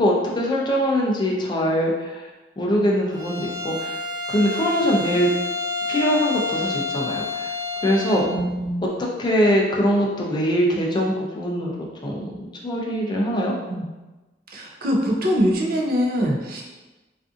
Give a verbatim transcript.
또 어떻게 설정하는지 잘 모르겠는 부분도 있고 근데 프로모션 매일 필요한 것도 사실 있잖아요. 그래서 음. 어떻게 그런 것도 메일 계정 부분으로 좀 처리를 하나요? 음. 그 보통 요즘에는